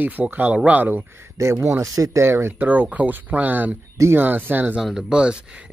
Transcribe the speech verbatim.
for Colorado that want to sit there and throw Coach Prime, Deion Sanders under the bus